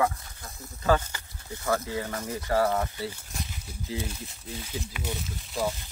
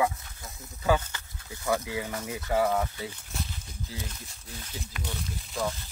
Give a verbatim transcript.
Pak, kita di thọ điền năng nghệ sa thì đi đi đi đi đi